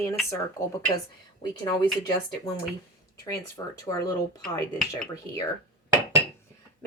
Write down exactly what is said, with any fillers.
in a circle because we can always adjust it when we transfer it to our little pie dish over here.